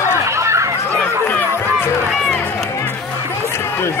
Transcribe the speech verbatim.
Good.